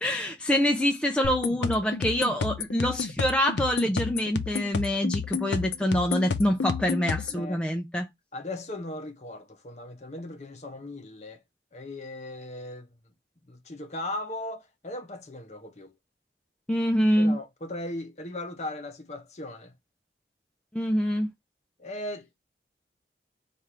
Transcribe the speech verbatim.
Se ne esiste solo uno, perché io ho, l'ho sfiorato leggermente Magic, poi ho detto no, non, è, non fa per me assolutamente. Eh, adesso non ricordo fondamentalmente perché ce ne sono mille. E, ci giocavo ed è un pezzo che non gioco più. Mm-hmm. Però potrei rivalutare la situazione. Mm-hmm. E